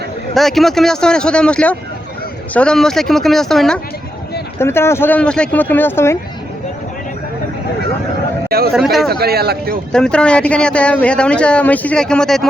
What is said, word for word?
दादा किंमत कमी जास्त होईल सौद्यामध्ये बसल्यावर सौद्यामध्ये बसल्या किंमत कमी जास्त होईल ना तर मित्रांनो सौद्यामध्ये बसल्या किंमत कमी जास्त होईल तर मित्रांनो तर मित्रांनो या ठिकाणी आता ह्या धावणीच्या म्हशीची काय किंमत आहेत